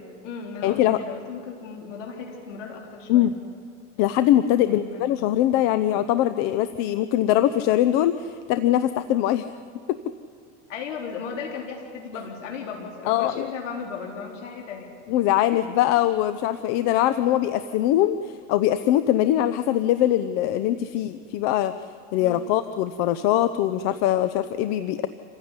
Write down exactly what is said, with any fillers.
إمم، يعني أنتِ لو متخيّلة قصدِك ممكن يكون الموضوع محتاج استمرار أكتر شوية. إمم. لو حد مبتدئ بالنسبة له شهرين ده يعني يعتبر د بس ممكن يدرّبِك في الشهرين دول تاخدي نَفَس تحت المَيّة. أيوه بالض ما هو ده اللي كان بيحصل كده في bubbles اعملي bubbles أربعة وعشرين آه. ساعة باعمل bubbles ما باعملش أي حاجة تانية. وزعانف بقى ومش عارفة إيه، ده أنا أعرف إن هُم بيقسّموهم أو بيقسّموا التمارين على حسب الlevel ال اللي أنتِ فيه، في بقى اليرقات والفراشات ومش عارفة مش عارفة إيه بي بي